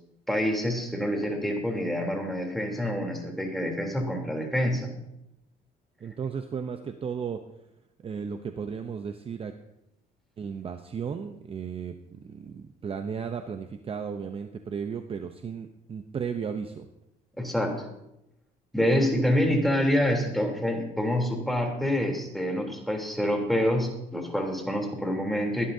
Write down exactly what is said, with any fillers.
países que no les diera tiempo ni de armar una defensa o una estrategia de defensa contra defensa. Entonces fue más que todo eh, lo que podríamos decir a invasión eh, planeada, planificada, obviamente previo, pero sin previo aviso. Exacto. ¿Ves? Y también Italia este, tomó su parte este, en otros países europeos, los cuales desconozco por el momento, y